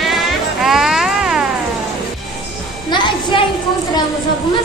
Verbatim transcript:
Ah. Nós já encontramos algumas